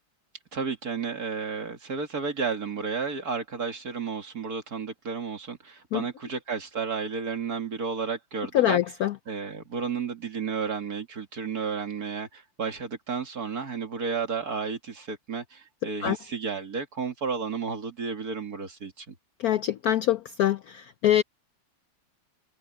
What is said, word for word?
Tabii ki, hani, eee, seve seve geldim buraya. Arkadaşlarım olsun, burada tanıdıklarım olsun Hı bana hı. kucak açtılar. Ailelerinden biri olarak Ne kadar gördüler. güzel. Eee, buranın da dilini öğrenmeye, kültürünü öğrenmeye başladıktan sonra, hani, buraya da ait hissetme, eee, Süper. hissi geldi. Konfor alanım oldu diyebilirim burası için. Gerçekten çok güzel. Eee